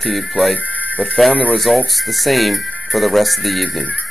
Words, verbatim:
continued play, but found the results the same for the rest of the evening.